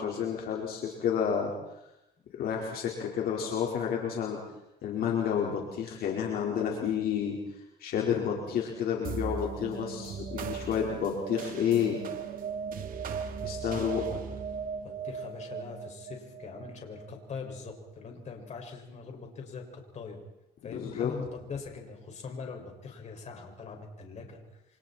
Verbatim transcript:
عايزين نخلي الصيف كده رايح في سكة كده، بس هو في حاجات مثلا المانجا والبطيخ. يعني احنا عندنا في شادر بطيخ كده بيبيعوا بطيخ، بس بيجي شوية بطيخ ايه يستاهلوا بقك. بطيخ يا باشا ده في الصيف عامل شبه القطايه بالظبط، لو انت ما ينفعش من غير بطيخ زي القطايه، فاهم؟ حاجه بالظبط. مقدسه كده، خصوصا بقى لو البطيخه كده ساقعه وطالعه من التلاجة،